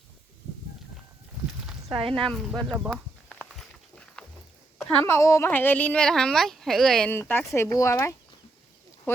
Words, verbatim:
ใส่น้ำเบิดแล้วบ่ห้ามเอาโอมาให้เอ้ยลินไว้ละห้ามไว้ให้เอ้ยตักใส่บัวไว้